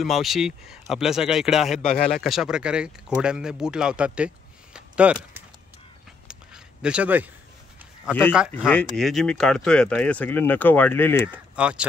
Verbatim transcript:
मावशी आपल्या सगळ्या इकडे आहेत बघायला कशा प्रकारे घोड्यांना बूट लावतात ते। तर दिलशाद भाई आता काय हे हे जे मी काढतोय आता हे सगळे नख वाढलेले आहेत। अच्छा